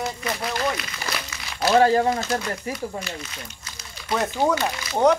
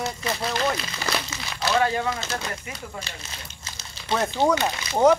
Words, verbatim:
que fue hoy. Ahora ya van a hacer besitos, doña Vicente. Pues una, otra.